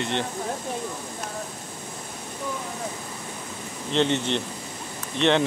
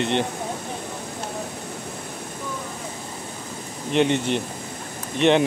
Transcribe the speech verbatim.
लीजिए, ये लीजिए, ये है